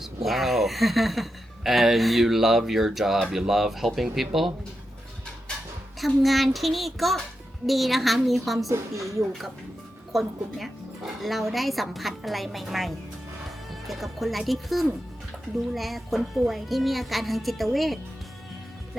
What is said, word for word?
Wow. And you love your job. You love helping people. ทำงานที่นี่ก็ดีนะคะมีความสุขดีอยู่กับคนกลุ่มนี้เราได้สัมผัสอะไรใหม่ๆเกี่ยวกับคนไร้ที่พึ่งดูแลคนป่วยที่มีอาการทางจิตเวช